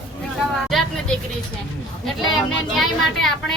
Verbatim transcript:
ગુજરાતની દીકરી છે એટલે એમને ન્યાય માટે આપણે